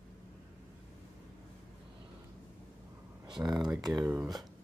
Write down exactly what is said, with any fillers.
So they give